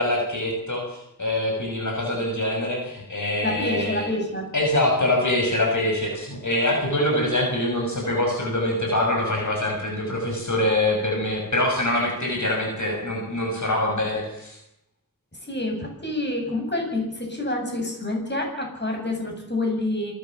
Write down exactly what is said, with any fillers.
all'archetto, eh, quindi una cosa del genere. La pesce, la pesce. Esatto, la pesce, la pesce. E anche quello per esempio io non sapevo assolutamente farlo, lo faceva sempre il mio professore per me, però se non la mettevi chiaramente non, non suonava bene. Sì, infatti comunque se ci penso gli strumenti a corde, soprattutto quelli